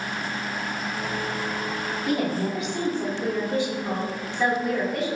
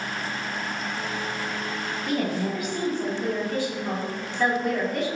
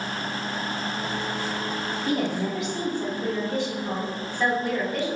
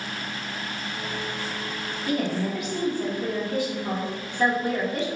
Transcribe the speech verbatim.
He had never seen so queer a fish, oh, so queer a fish